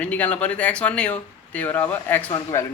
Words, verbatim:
निकाल्नु पर्ने त एक्स वान नै हो, त्यही भएर अब एक्स वान को भ्यालु